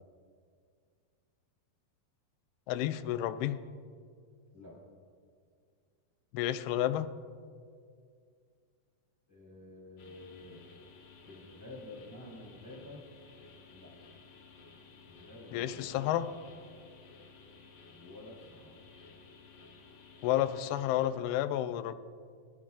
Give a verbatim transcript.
أليف بنربيه. لا. بيعيش في الغابة. آه، في الغابة بمعنى الغابة. لا، مش غابة بيعيش في غابة. الصحراء. ولا في الصحراء. ولا في الصحراء ولا في الغابة وبنربيه.